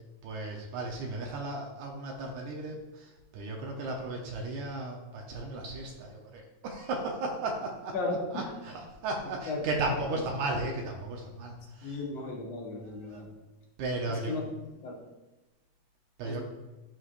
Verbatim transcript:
Pues vale, sí, me deja la- alguna tarde libre, pero yo creo que la aprovecharía para echarme la siesta, yo creo. Claro, Que exacto. tampoco está mal, ¿eh? Que tampoco está mal. Sí, no, y total, en verdad. Pero Es que yo, no. Claro. pero yo,